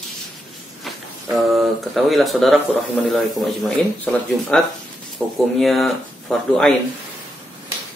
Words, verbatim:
E, ketahuilah saudaraku rahimanillah ajmain, salat Jumat hukumnya fardu ain.